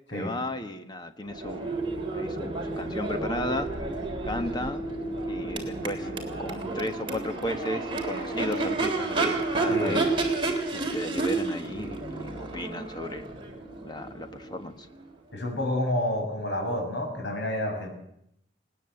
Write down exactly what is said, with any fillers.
Se va y nada, tiene su, su, su canción preparada, canta y después con tres o cuatro jueces conocidos artistas se deliberan allí y opinan sobre la, la performance. Es un poco como, como la voz, ¿no? Que también hay en Argentina.